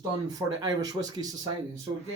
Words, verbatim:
done for the Irish Whiskey Society. So again,